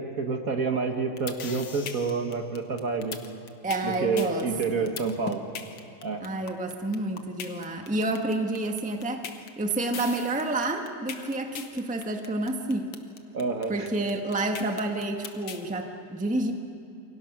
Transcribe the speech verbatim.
Eu gostaria mais de ir para João Pessoa, mas para essa vibe. Ah, eu gosto. Interior de São Paulo. É. Ah, eu gosto muito de ir lá. E eu aprendi, assim, até... Eu sei andar melhor lá do que aqui, que foi a cidade que eu nasci. Uhum. Porque lá eu trabalhei, tipo, já dirigi